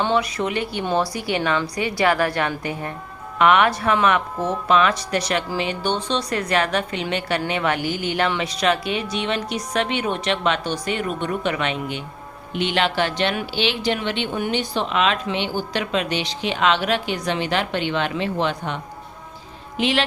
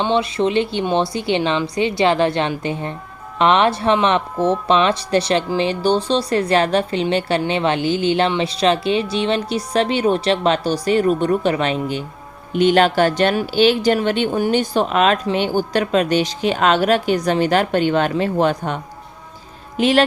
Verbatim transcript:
और शोले की मौसी के नाम से ज़्यादा जानते हैं। आज हम आपको पाँच दशक में दो सौ से ज़्यादा फिल्में करने वाली लीला मिश्रा के जीवन की सभी रोचक बातों से रूबरू करवाएंगे। लीला का जन्म एक जनवरी उन्नीस सौ आठ में उत्तर प्रदेश के आगरा के जमींदार परिवार में हुआ था। लीला